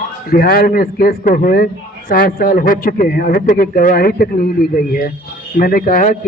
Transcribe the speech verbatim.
बिहार में इस केस को हुए सात साल हो चुके हैं, अभी तक एक गवाही तक नहीं ली गई है। मैंने कहा कि